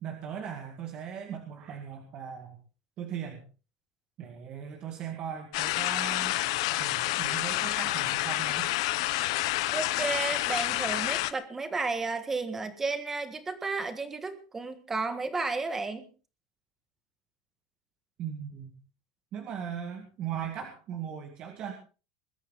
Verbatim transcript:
đợt tới là tôi sẽ bật một bài nhạc và tôi thiền để tôi xem coi tôi có với cái cách này không nữa. Ok, bạn thử mic bật mấy bài thiền ở trên YouTube á, ở trên YouTube cũng có mấy bài á bạn. Ừ. Nếu mà ngoài cách mà ngồi chéo chân